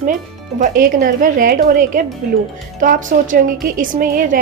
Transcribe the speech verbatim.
में एक नर्व है रेड और एक है ब्लू। तो आप सोचेंगे कि इसमें ये